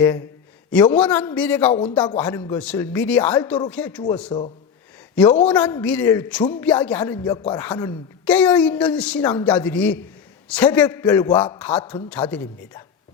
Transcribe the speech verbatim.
영원한 미래가 온다고 하는 것을 미리 알도록 해 주어서 영원한 미래를 준비하게 하는 역할을 하는 깨어있는 신앙자들이 새벽별과 같은 자들입니다.